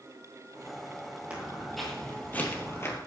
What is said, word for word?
(no speech)